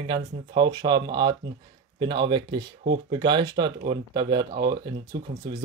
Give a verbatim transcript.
den ganzen Fauchschabenarten bin auch wirklich hoch begeistert und da wird auch in Zukunft sowieso